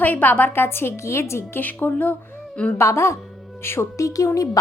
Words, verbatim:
হয়ে বাবার কাছে গিয়ে জিজ্ঞেস করলো, বাবা সত্যি কি উনি